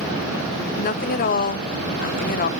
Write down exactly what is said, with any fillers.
Nothing at all. Nothing at all.